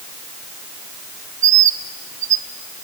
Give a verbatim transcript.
(no speech)